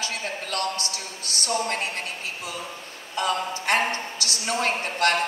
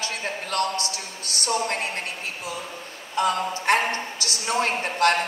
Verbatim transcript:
country that belongs to so many, many people, um, and just knowing that violence